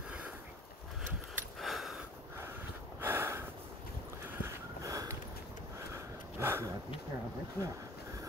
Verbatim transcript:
Отлично, отлично.